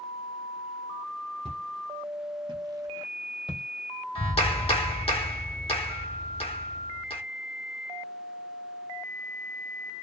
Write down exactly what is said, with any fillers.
(no speech)